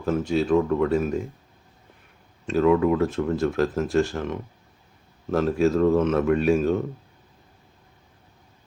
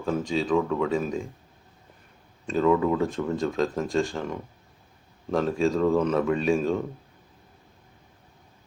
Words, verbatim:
ఒక నుంచి రోడ్డు పడింది. ఈ రోడ్డు కూడా చూపించే ప్రయత్నం చేశాను. దానికి ఎదురుగా ఉన్న బిల్డింగు